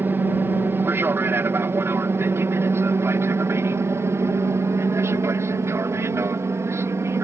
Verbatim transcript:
We're short ran at about one hour and fifty minutes of flight time remaining. And that should put us into Orlando this evening.